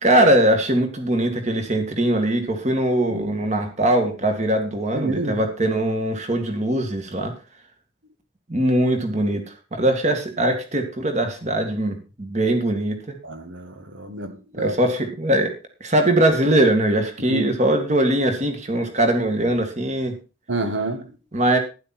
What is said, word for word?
Cara, achei muito bonito aquele centrinho ali, que eu fui no, no Natal, pra virada do ano, e Hum, tava tendo um show de luzes lá. Muito bonito. Mas eu achei a, ci- a arquitetura da cidade bem bonita. ah, não, eu, meu, Eu só eu- fico. É, sabe brasileiro, né? Eu já fiquei hum, só de olhinho assim, que tinha uns caras me olhando assim. aham. Mas